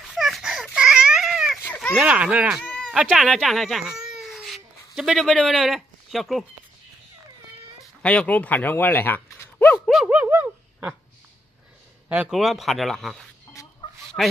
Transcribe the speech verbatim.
那哪那哪啊，站来站来站来，这边这边这边这边小狗，哎，小狗趴着我来哈，呜呜呜呜啊，哎，狗也趴着了哈。